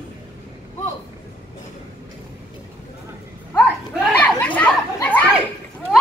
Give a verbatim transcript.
Move.